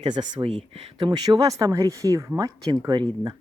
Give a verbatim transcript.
за свої. Тому що у вас там гріхів, матінко рідна.